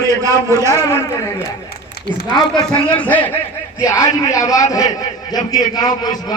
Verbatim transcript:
ये गांव गुजारा बन के रह गया। इस गांव का संघर्ष है कि आज भी आबाद है, जबकि ये गांव को इस